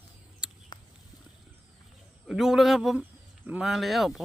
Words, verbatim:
อยู่แล้วครับผมมาแล้ว